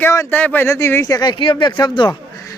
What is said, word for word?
કેવા થાય ભાઈ નદી વિશે કઈ કયો બે શબ્દો